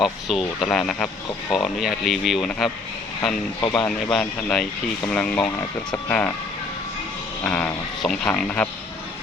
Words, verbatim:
ออกสู่ตลาดนะครับก็ขออนุญาตรีวิวนะครับท่านพ่อบ้านแม่บ้านท่านใดที่กำลังมองหาเครื่องซักผ้าอ่าสองถังนะครับ